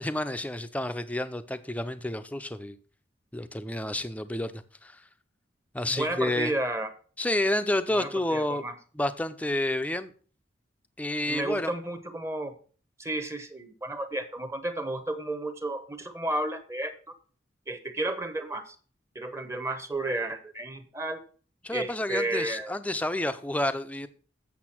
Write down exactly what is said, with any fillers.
semanas decían que se estaban retirando tácticamente los rusos y lo terminaron haciendo pelota. Así Buena que, partida, sí, dentro de todo buena partida, estuvo Tomás. bastante bien. Y Me gusta bueno, mucho como, sí, sí, sí, buena partida, estoy muy contento, me gusta como mucho, mucho cómo hablas de esto. Este, quiero aprender más, quiero aprender más sobre ajedrez y tal. yo me pasa que Este, antes, antes sabía jugar. Y